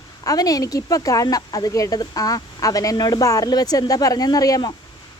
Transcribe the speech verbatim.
അവനെ എനിക്കിപ്പോൾ കാണണം. അത് കേട്ടതും ആ അവൻ എന്നോട് ബാറിൽ വെച്ച് എന്താ പറഞ്ഞെന്നറിയാമോ?